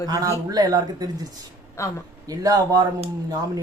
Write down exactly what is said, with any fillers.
ஆனா உள்ள எல்லாருக்கும் தெரிஞ்சிருச்சு. ஆமா, எல்லா வாரமும் நாமினேட்